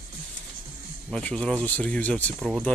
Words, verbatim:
Бачу, зразу Сергій взяв ці провода